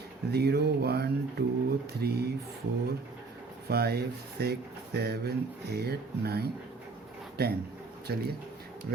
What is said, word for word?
zero one two three four five six seven eight nine ten। चलिए